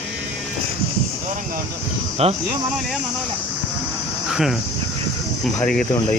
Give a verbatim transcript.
భారీగా అయితే ఉండవు.